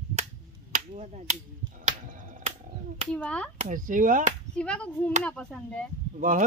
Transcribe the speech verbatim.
शिवा शिवा शिवा को घूमना पसंद है बहुत।